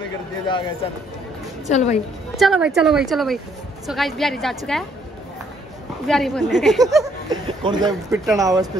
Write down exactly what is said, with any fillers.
चलो भाई चलो भाई चलो भाई चलो भाई। सो गाइस बिहारी जा चुका है, बिहारी बोल रहे हैं कौन सा पिटना आवाज पे